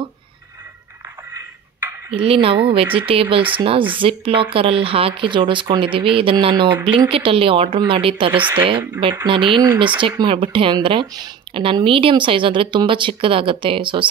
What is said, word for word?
ಇಲ್ಲಿ ನಾವು ವೆಜಿಟೇಬಲ್ಸ್ನ ಜಿಪ್ ಲಾಕರಲ್ಲಿ ಹಾಕಿ ಜೋಡಿಸ್ಕೊಂಡಿದ್ದೀವಿ. ಇದನ್ನು ನಾನು ಬ್ಲಿಂಕಿಟಲ್ಲಿ ಆರ್ಡ್ರ್ ಮಾಡಿ ತರಿಸ್ದೆ. ಬಟ್ ನಾನೇನು ಮಿಸ್ಟೇಕ್ ಮಾಡಿಬಿಟ್ಟೆ ಅಂದರೆ ನಾನು ಮೀಡಿಯಮ್ ಸೈಜ್ ಅಂದರೆ ತುಂಬ ಚಿಕ್ಕದಾಗುತ್ತೆ. ಸೊ